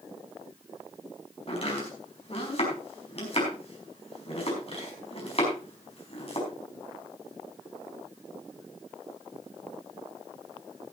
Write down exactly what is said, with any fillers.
(no speech)